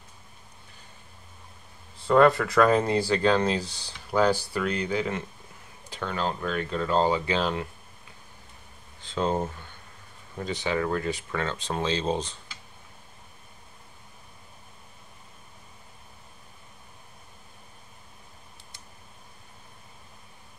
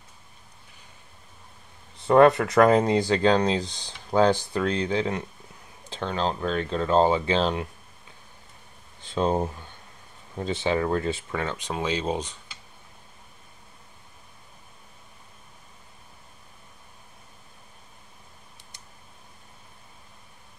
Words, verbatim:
So after trying these again, these last three, they didn't turn out very good at all again. So we decided we're just printing up some labels.